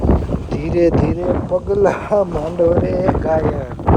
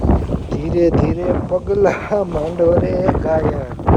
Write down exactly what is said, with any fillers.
ધીરે ધીરે પગલા માંડો રે કાયા.